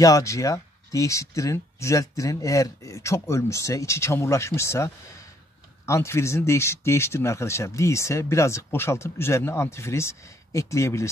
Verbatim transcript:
yağcıya değiştirin, düzelttirin. Eğer çok ölmüşse, içi çamurlaşmışsa antifrizini değiş değiştirin arkadaşlar. Değilse birazcık boşaltıp üzerine antifriz ekleyebilirsiniz.